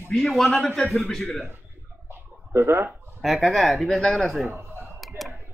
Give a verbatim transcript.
B one hundred চাই fail বেশি করে কাকা হ্যাঁ কাকা ডিভাইস লাগানো আছে